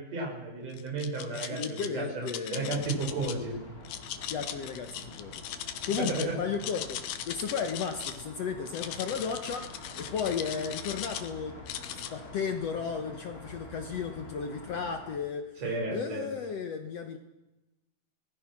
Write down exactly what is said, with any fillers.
Piace, evidentemente è una ragazza che piace i ragazzi focosi. Piace dei ragazzi focosi. Comunque, taglio corto, questo qua è rimasto sostanzialmente, si è andato a fare la doccia e poi è ritornato battendo, no? Diciamo, facendo casino contro le vetrate. Sì, eh, sì. Mia,